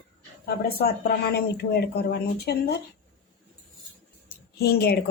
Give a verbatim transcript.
તો આપણે સ્વાદ પ્રમાણે મીઠું એડ કરવાનું છે અંદર. હિંગ એડ